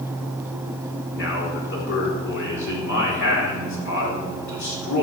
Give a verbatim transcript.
Now that the bird boy is in my hands, I'll destroy